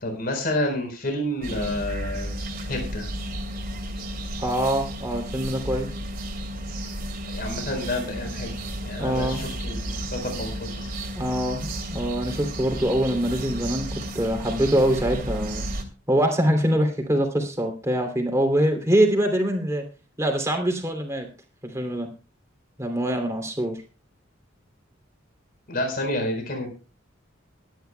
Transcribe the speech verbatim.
طب مثلا فيلم آه، هيبتا. اه اه الفيلم ده كويس. عامة ده ده حلو، يعني أنا ده اه شفته ثلاث أربع مرات. اه اه انا شفته برضو اول لما نزل زمان، كنت حبيته قوي ساعتها. هو احسن حاجه فيه انه بيحكي كذا قصه وبتاع فين، هو هي دي بقى تقريبا اللي... لا بس عمرو يوسف هو اللي مات في الفيلم ده لما وقع من على السور. لا ثانية، يعني دي كانت